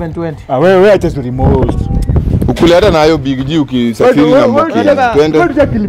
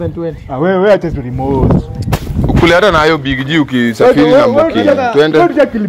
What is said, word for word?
twenty. Ah, wewe wewe acha remote. Ukule hata na hiyo big G ukisafiri na mboki. Twende.